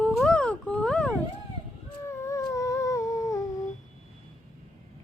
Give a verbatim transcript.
কুহু কুহু